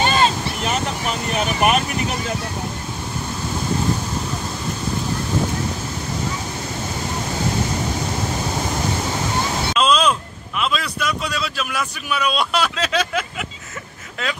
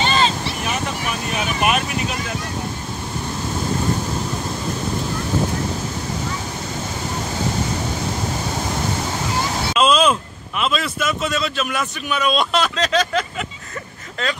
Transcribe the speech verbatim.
यहाँ तक पानी आ रहा है, बाहर भी निकल जाता है। हाँ भाई उस्ताद को देखो जिम्नास्टिक मारा हुआ। एक